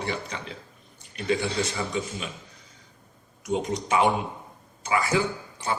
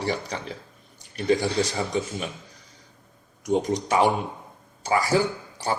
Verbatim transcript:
lihatkan ya. Indeks harga saham gabungan dua puluh tahun terakhir